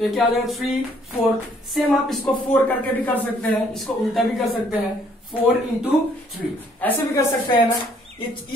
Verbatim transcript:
तो क्या आ जाएगा थ्री फोर। सेम आप इसको फोर करके भी कर सकते हैं, इसको उल्टा भी कर सकते हैं, फोर इंटू थ्री ऐसे भी कर सकते हैं ना। ये